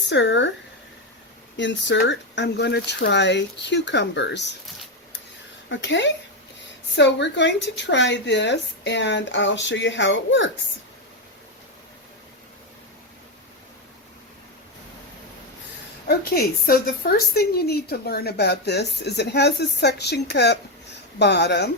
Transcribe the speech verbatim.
Sir, insert, I'm going to try cucumbers. Okay, so we're going to try this and I'll show you how it works. Okay, so the first thing you need to learn about this is it has a suction cup bottom